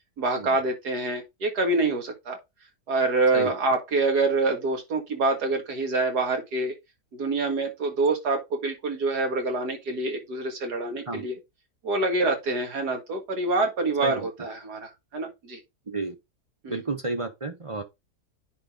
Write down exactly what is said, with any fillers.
बहका हुँ। देते हैं, ये कभी नहीं हो सकता। और सही बात है। आपके अगर दोस्तों की बात अगर कही जाए बाहर के दुनिया में, तो दोस्त आपको बिल्कुल जो है बरगलाने के लिए, एक-दूसरे से लड़ाने के हाँ। लिए, वो लगे रहते हैं, है ना? तो परिवार, सही परिवार बात है। होता है हमारा, है ना? जी। जी, हुँ। बिल्कुल सही बात है और